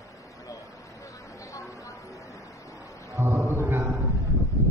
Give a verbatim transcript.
ขอบคุณครับ